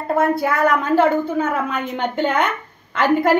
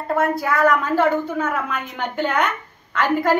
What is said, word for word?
చాలా మంది అడుగుతున్నారమ్మా ఈ మధ్యలో, అందుకని